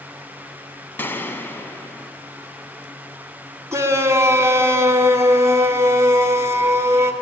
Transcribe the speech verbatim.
(no speech)